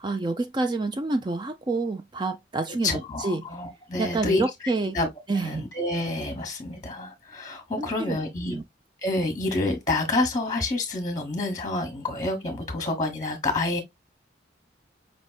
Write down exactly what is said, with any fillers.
'아 여기까지만 좀만 더 하고 밥 나중에 그쵸. 먹지.' 네. 약간 또 일이 이렇게 시작된다 보면 네. 네 맞습니다. 어 그러면 하게 이 예 일을 나가서 하실 수는 없는 상황인 거예요? 그냥 뭐 도서관이나 그러니까 아예